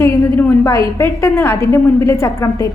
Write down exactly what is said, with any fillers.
ചെയ്യുന്നതിന് മുൻപായി പെട്ടെന്ന് അതിന്റെ മുൻപിലെ ചക്രം